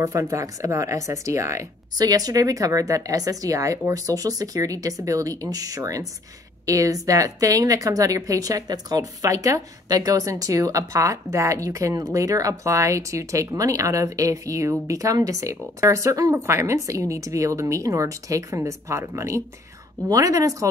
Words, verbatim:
More fun facts about S S D I. So yesterday we covered that S S D I, or Social Security Disability Insurance, is that thing that comes out of your paycheck that's called FICA that goes into a pot that you can later apply to take money out of if you become disabled. There are certain requirements that you need to be able to meet in order to take from this pot of money. One of them is called